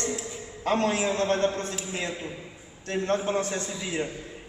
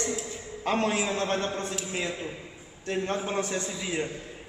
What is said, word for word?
Amanhã nós vai dar procedimento, terminar de balancear esse via